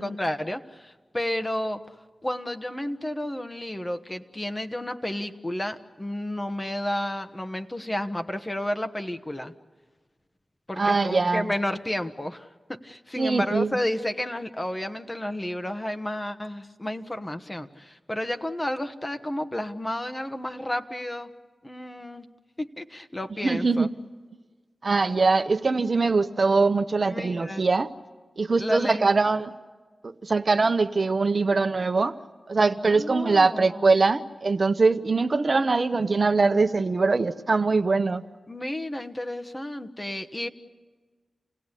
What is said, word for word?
contrario, pero cuando yo me entero de un libro que tiene ya una película, no me da, no me entusiasma, prefiero ver la película, porque es Ah, como que ya. menor tiempo. Sin Sí, embargo, se sí. dice que en los- obviamente en los libros hay más, más información, pero ya cuando algo está como plasmado en algo más rápido, mm, lo pienso. Ah, ya, es que a mí sí me gustó mucho la Mira, trilogía y justo la leí. sacaron, sacaron de que un libro nuevo, o sea, pero es como la No, precuela, entonces, y no encontraron a nadie con quien hablar de ese libro y está muy bueno. mira, interesante. Y